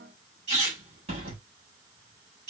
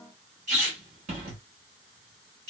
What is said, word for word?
(no speech)